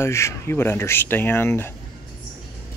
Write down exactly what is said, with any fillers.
you would understand